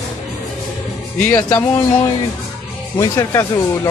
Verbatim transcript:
Y está muy, muy, muy cerca su